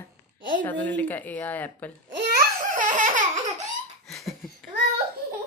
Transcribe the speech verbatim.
Satu nih kayak iya apple.